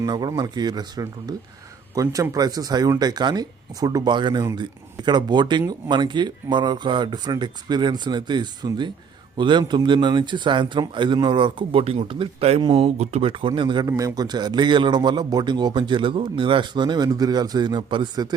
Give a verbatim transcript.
కూడా మనకి రెస్టారెంట్ ఉంటుంది. కొంచెం ప్రైసెస్ హై ఉంటాయి కానీ ఫుడ్ బాగానే ఉంది. ఇక్కడ బోటింగ్ మనకి మరొక డిఫరెంట్ ఎక్స్పీరియన్స్ని అయితే ఇస్తుంది. ఉదయం తొమ్మిదిన్నర నుంచి సాయంత్రం ఐదున్నర వరకు బోటింగ్ ఉంటుంది. టైం గుర్తుపెట్టుకోండి, ఎందుకంటే మేము కొంచెం ఎర్లీగా వెళ్ళడం వల్ల బోటింగ్ ఓపెన్ చేయలేదు. నిరాశతోనే వెనుదిరగాల్సిన పరిస్థితి